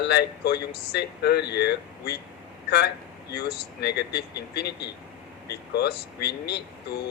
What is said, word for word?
Like Koyum said earlier, we can't use negative infinity because we need to